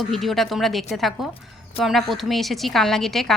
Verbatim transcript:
ভিডিওটা তোমরা দেখতে থাকো। তো আমরা প্রথমে এসেছি কালনা গেটে।